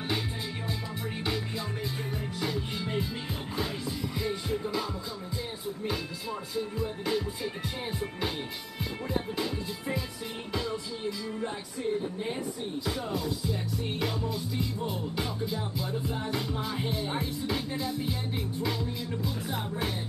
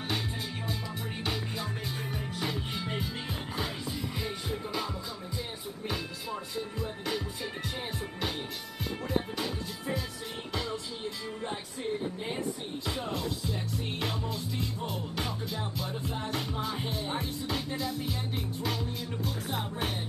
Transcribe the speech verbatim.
Hey yo, my pretty baby, I'll make your legs shake. You make me go crazy. Hey sugar mama, come and dance with me. The smartest thing you ever did was take a chance with me. Whatever tickles your fancy, girls, me and you like Sid and Nancy. So sexy, almost evil. Talk about butterflies in my head. I used to think that happy endings were only in the books I read.